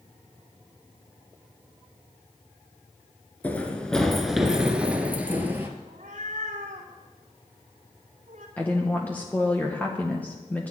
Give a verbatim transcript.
I didn't want to spoil your happiness, Mitch